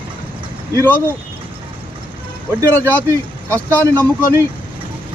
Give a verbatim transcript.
ఈరోజు వడ్డెర జాతి కష్టాన్ని నమ్ముకొని